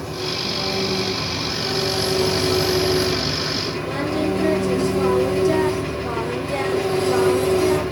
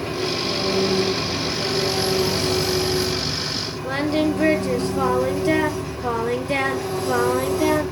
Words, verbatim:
London Bridge is falling down, falling down, falling down.